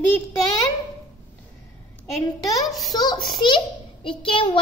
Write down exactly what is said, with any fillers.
the ten enter. So see, it came one.